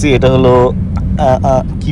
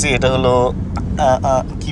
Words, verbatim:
এটা হলো কি